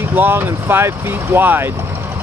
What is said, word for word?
long and five feet wide.